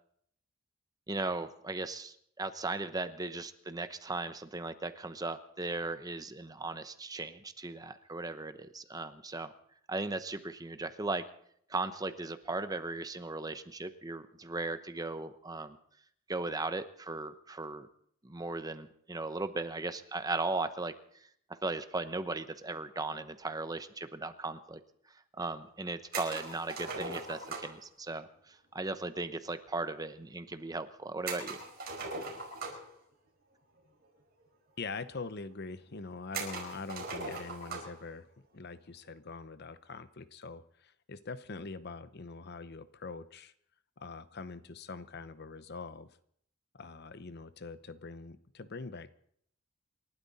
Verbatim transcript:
you know, I guess outside of that, they just the next time something like that comes up, there is an honest change to that or whatever it is. Um, so I think that's super huge. I feel like conflict is a part of every single relationship. You're it's rare to go um, go without it for for more than you know a little bit. I guess a- at all. I feel like I feel like there's probably nobody that's ever gone an entire relationship without conflict, um, and it's probably not a good thing if that's the case. So I definitely think it's like part of it and, and can be helpful. What about you? Yeah, I totally agree. You know, I don't I don't think that anyone has ever, like you said, gone without conflict. So it's definitely about, you know, how you approach uh coming to some kind of a resolve, uh, you know, to to bring to bring back